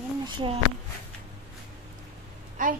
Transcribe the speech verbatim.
Ayan na siya. Ay!